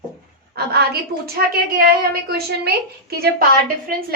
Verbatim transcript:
अब आगे पूछा क्या गया है हमें क्वेश्चन में कि जब पाथ डिफरेंस